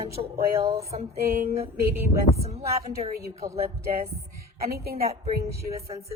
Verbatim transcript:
essential oil, something maybe with some lavender, eucalyptus, anything that brings you a sense of